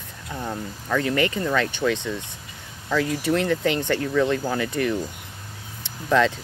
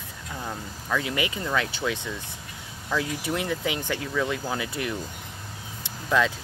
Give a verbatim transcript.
Um, are you making the right choices? Are you doing the things that you really want to do? But